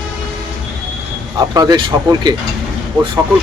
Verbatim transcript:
আপনাদের সকলকে ও সকল